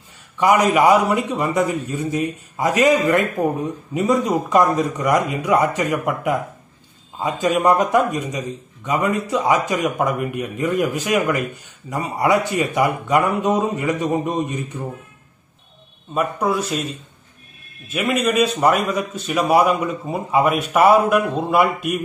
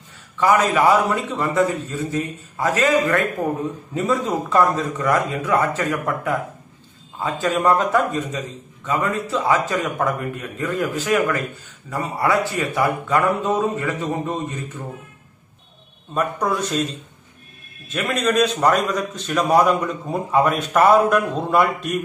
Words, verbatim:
காலையில் ஆறு மணிக்கு வந்ததில் இருந்தே அதே விரைப்போடு நிமிர்ந்து உட்கார்ந்திருக்கிறார் என்று ஆச்சரியப்பட்டார். ஆச்சரியமாகத்தான் இருந்தது. கவனித்து ஆச்சரியப்பட வேண்டிய நிறைய விஷயங்களை நம் அலட்சியத்தால் கணந்தோறும் இழந்து கொண்டோ இருக்கிறோம். மற்றொரு செய்தி. ஜெமினி கணேஷ் மறைவதற்கு சில மாதங்களுக்கு முன் அவரை ஸ்டாருடன் ஒரு நாள் டிவி